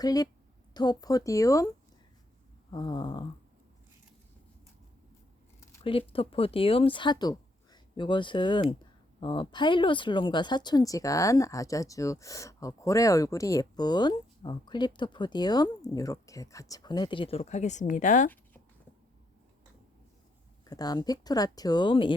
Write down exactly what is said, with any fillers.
클립토포디움, 어, 클립토포디움 사두. 이것은 어, 파일로슬롬과 사촌지간 아주 아주 어, 고래 얼굴이 예쁜 어, 클립토포디움 이렇게 같이 보내드리도록 하겠습니다. 그 다음 픽토라툼